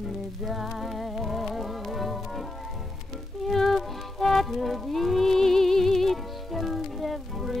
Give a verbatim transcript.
me die. You've shattered each and every